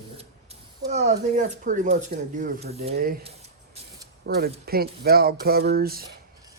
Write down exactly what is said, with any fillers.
Well, I think that's pretty much going to do it for today. We're going to paint valve covers